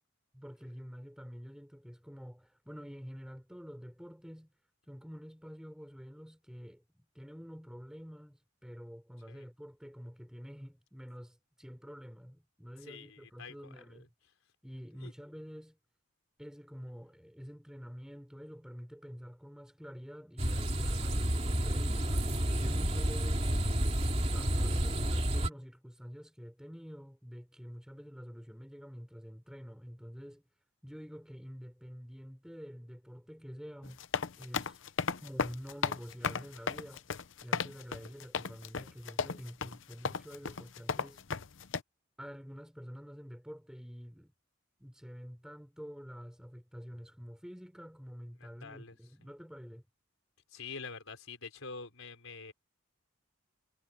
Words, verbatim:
porque el gimnasio también yo siento que es como, bueno, y en general todos los deportes son como un espacio, Josué, en los que tiene uno problemas, pero cuando hace Sí, deporte como que tiene menos cien problemas. No sé si has visto de sí, pronto tal esos memes. cual. Y Y muchas veces ese como eh, ese entrenamiento, eso permite pensar con más claridad y eso ayuda también como a prevenir que muchas veces tanto en situación o circunstancias que he tenido, de que muchas veces la solución me llega mientras entreno. Entonces, yo digo que independiente del deporte que sea, es como un no negociable en la vida. Y antes agradecer a tu familia que siempre te inculcó mucho eso, porque antes algunas personas no hacen deporte y se ven tanto las afectaciones como física como mentalmente. mentales. ¿No te parece? Sí, la verdad, sí. De hecho, me, me